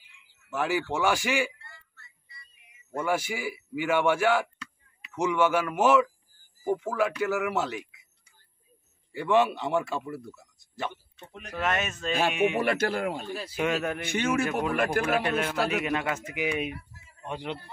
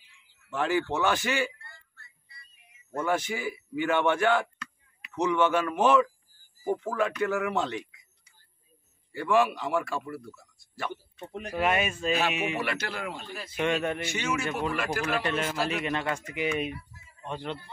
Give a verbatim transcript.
বাড়ি পলাশি, পলাশি মীরাবাজার ফুলবাগান মোড়, পপুলার টেলারের মালিক এবং আমার কাপড়ের দোকান আছে। যাও পপুলার টেলারের মালিক, শিউড়ি পপুলার টেলারের মালিক, এনার কাছ থেকে হযরত